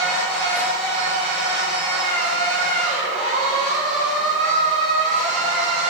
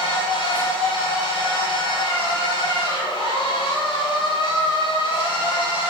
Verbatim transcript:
(no speech)